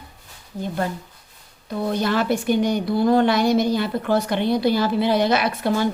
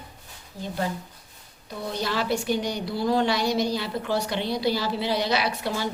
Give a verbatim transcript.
ये बन। तो यहाँ पे इसके दोनों लाइनें मेरी यहाँ पे क्रॉस कर रही हैं, तो यहाँ पे मेरा हो जाएगा एक्स कमान